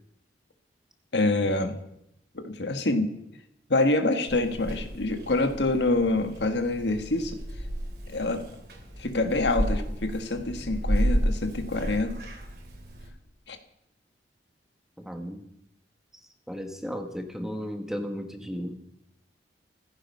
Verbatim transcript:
É, assim, varia bastante, mas quando eu tô no, fazendo exercício, ela fica bem alta, tipo, fica cento e cinquenta, cento e quarenta. Ah, parece alto, é que eu não entendo muito de